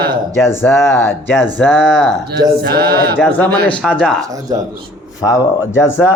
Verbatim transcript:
জাযা জাযা জাযা জাযা মানে সাজা, জাযা